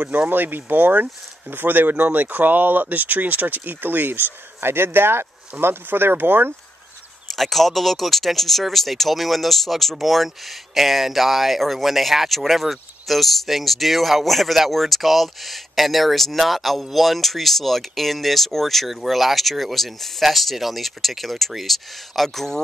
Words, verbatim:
would normally be born and before they would normally crawl up this tree and start to eat the leaves. I did that a month before they were born. I called the local extension service. They told me when those slugs were born, and I, or when they hatch, or whatever those things do, how whatever that word's called. And there is not a one tree slug in this orchard, where last year it was infested on these particular trees. A